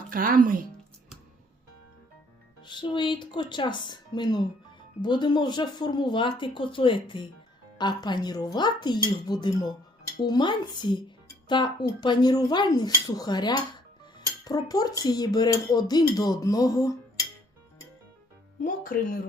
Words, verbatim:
Ками. Швидко час минув. Будемо вже формувати котлети, а панірувати їх будемо у манці та у панірувальних сухарях. Пропорції беремо один до одного. Мокрими